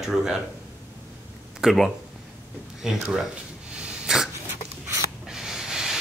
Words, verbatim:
Drew had. Good one. Incorrect.